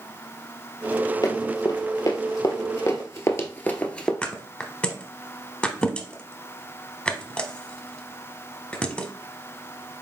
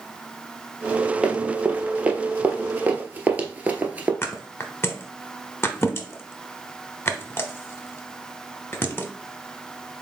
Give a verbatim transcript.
(no speech)